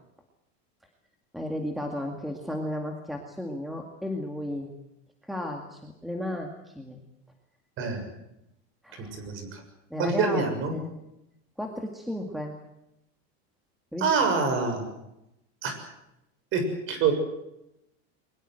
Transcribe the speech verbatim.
Ha ereditato anche il sangue da maschiaccio mio e lui, il calcio, le macchine, Eh, grazie da giocare. le Quanti anni ragazze, hanno? quattro e cinque, capisci? Ah! Ecco.